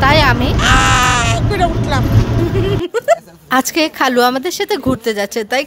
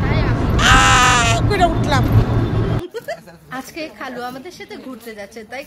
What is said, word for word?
তাই আমি করে উঠলাম। আজকে খালু আমাদের সাথে ঘুরতে যাচ্ছে, তাই